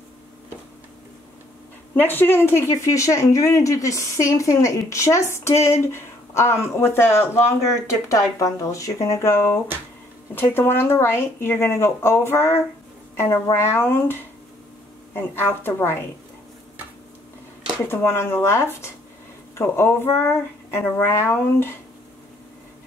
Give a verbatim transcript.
Next, you're going to take your fuchsia and you're going to do the same thing that you just did um, with the longer dip dyed bundles. You're going to go and take the one on the right. You're going to go over and around and out the right. Take the one on the left, go over and around